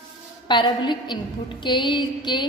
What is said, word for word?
parabolic input के के